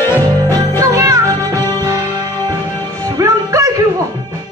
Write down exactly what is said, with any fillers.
(no speech)